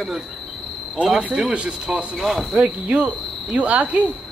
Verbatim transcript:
All toss we can it? do is just toss it off. Rick, you you Aki?